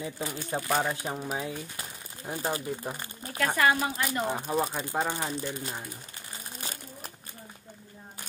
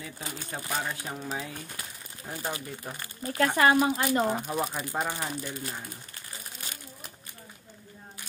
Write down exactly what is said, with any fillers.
Itong isa para siyang may, anong tawag dito? May kasamang ha ano? Uh, hawakan, parang handle na ano.